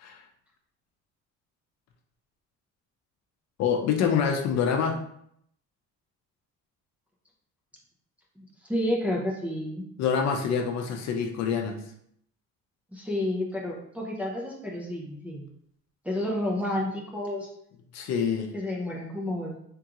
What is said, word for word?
¿O viste alguna vez un dorama? Sí, creo que sí. Dorama sería como esas series coreanas. Sí, pero poquitas veces, pero sí, sí. Esos románticos que Sí. se demoran como